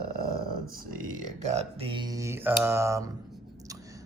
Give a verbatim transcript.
Uh, let's see, I got the um,